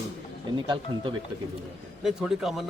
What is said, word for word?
त्यांनी काल खंत व्यक्त केली. नाही, थोडी कामांना